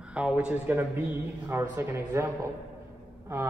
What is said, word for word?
uh, which is going to be our second example. Uh,